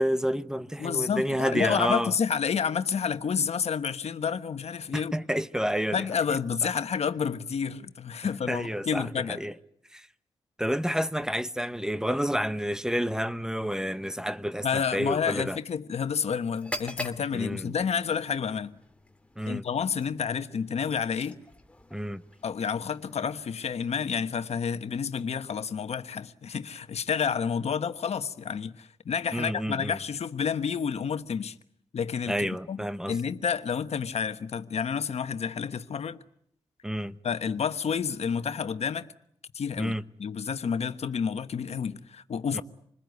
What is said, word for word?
ظريف بمتحن بالظبط. والدنيا اللي هاديه، هو عمال اه. تصيح على ايه، عمال تصيح على كويز مثلا ب عشرين درجه ومش عارف ايه، ايوه ايوه دي فجاه بقت حقيقة. بتصيح على حاجه اكبر بكتير. فالموضوع ايوه صح كبر دي فجاه. حقيقة. طب انت حاسس انك عايز تعمل ايه بغض النظر عن شيل الهم وان ساعات بتحس انك ما تايه ما وكل هي ده؟ فكره، هذا السؤال المهم، انت هتعمل ايه؟ امم. صدقني انا عايز اقول لك حاجه بامانه. انت امم. وانس ان انت عرفت انت ناوي على ايه، امم. او يعني خدت قرار في شيء ما، يعني ف- فهي بنسبه كبيره خلاص الموضوع اتحل. اشتغل على الموضوع ده وخلاص يعني. نجح نجح، ما امم. نجحش شوف بلان بي والامور تمشي. لكن ايوه القصه فاهم ان قصدي. انت لو انت مش عارف انت، يعني مثلا واحد زي حالتي اتخرج، امم. فالباث ويز المتاحه قدامك كتير قوي، امم. وبالذات في المجال الطبي الموضوع كبير قوي. و- وف-